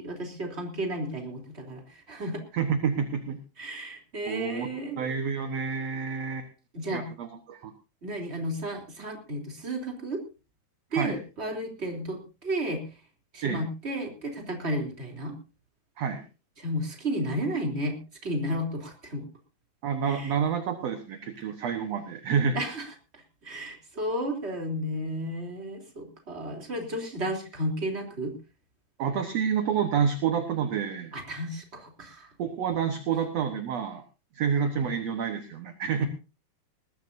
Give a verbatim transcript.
私は関係ないみたいに思ってたから。思ったえいるよねー。じゃあ、逆なもんだと。何あの、さ、さ、えっと、数学はい。で悪い点取ってしまっええ。て、で、叩かれるみたいな。はい。じゃあもう好きになれないね。好きになろうと思っても。あ、な、ならなかったですね、結局最後まで。そうだよね。そうか。それは女子男子関係なく。私のところ男子校だったので、あ、男子校か。ここは男子校だったので、まあ、先生たちも遠慮ないですよね。